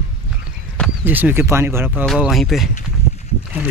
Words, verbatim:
जिसमें कि पानी भरा पड़ा होगा वहीं पे